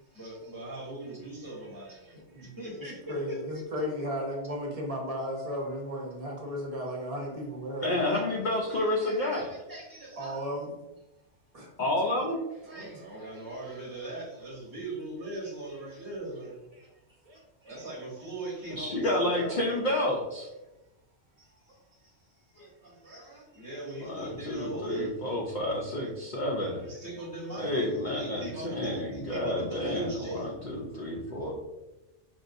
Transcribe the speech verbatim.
But but I hope to do something about it. It's crazy. It's crazy how that woman came out by herself and then how Clarissa got like a hundred people with her. Man, how many belts Clarissa got? All of them. All of them? I don't got no argument to that. That's a beautiful manslaughter right there. That's like when Floyd came out. She got like ten belts. Yeah, we one, two, three, four, five, six, seven, eight, nine, ten. God damn. One, two, three, four.